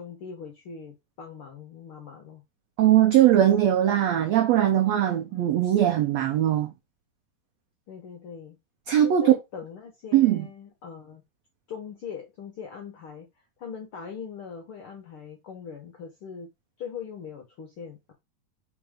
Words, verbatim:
兄弟回去帮忙妈妈咯。哦，就轮流啦，要不然的话，你你也很忙哦。对对对，差不多。等那些嗯呃中介中介安排，他们答应了会安排工人，可是最后又没有出现。